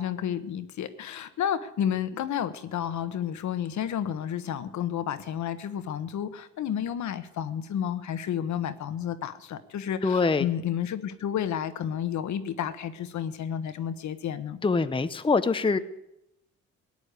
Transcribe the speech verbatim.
完全可以理解。那你们刚才有提到哈，就你说你先生可能是想更多把钱用来支付房租，那你们有买房子吗？还是有没有买房子的打算？就是，对。嗯，你们是不是未来可能有一笔大开支，所以你先生才这么节俭呢？对，没错，就是